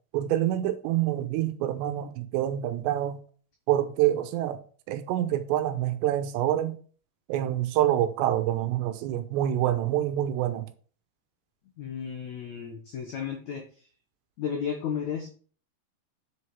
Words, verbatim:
Usted le mete un mordisco, hermano, y queda encantado, porque, o sea, es como que todas las mezclas de sabores en un solo bocado, llamémoslo así, es muy bueno, muy, muy bueno. Mm, sinceramente, debería comer es